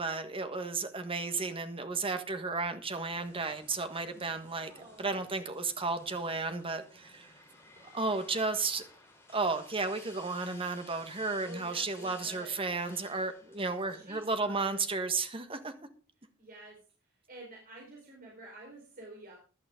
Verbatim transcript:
but it was amazing, and it was after her Aunt Joanne died, so it might have been like but I don't think it was called Joanne, but oh, just oh, yeah, we could go on and on about her and how she loves her fans, or, you know, we're her little monsters.